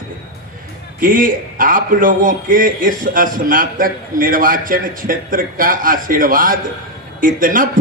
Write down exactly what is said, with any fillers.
कि आप लोगों के इस स्नातक निर्वाचन क्षेत्र का आशीर्वाद इतना